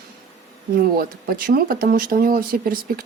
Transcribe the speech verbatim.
Вот. Почему? Потому что у него все перспективы